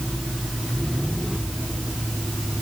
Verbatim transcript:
(no speech)